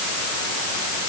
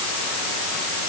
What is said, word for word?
(no speech)